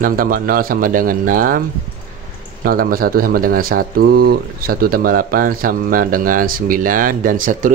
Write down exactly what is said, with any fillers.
enam tambah nol sama dengan enam, nol tambah satu sama dengan satu, satu tambah delapan sama dengan sembilan, dan seterusnya.